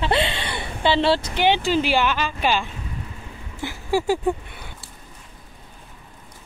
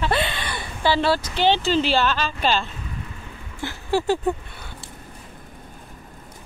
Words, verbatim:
Kanoti ketu ndio aka